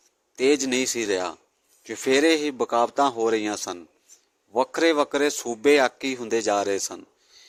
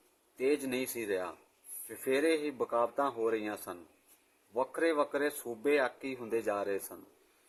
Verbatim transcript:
ਤੇਜ਼ ਨਹੀਂ ਸੀ ਰਿਹਾ। ਚੁਫੇਰੇ ਹੀ ਬਕਾਵਤਾਂ ਹੋ ਰਹੀਆਂ ਸਨ। ਵੱਖਰੇ ਵੱਖਰੇ ਸੂਬੇ ਆਕੀ ਹੁੰਦੇ ਜਾ ਰਹੇ ਸਨ।